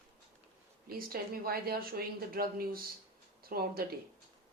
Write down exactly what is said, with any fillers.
Please tell me why they are showing the drug news throughout the day.